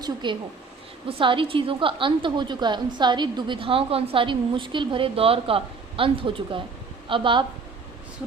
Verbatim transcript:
चुके हो, वो सारी चीज़ों का अंत हो चुका है, उन सारी दुविधाओं का, उन सारी मुश्किल भरे दौर का अंत हो चुका है। अब आप